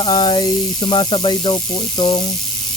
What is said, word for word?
ay sumasabay daw po itong